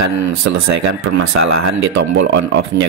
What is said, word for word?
dan selesaikan permasalahan di tombol on off nya